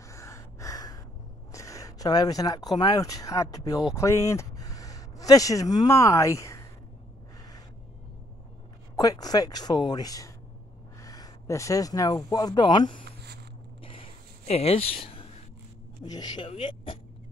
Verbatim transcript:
So everything that come out had to be all cleaned. This is my quick fix for it. This is, now what I've done is, let me just show you.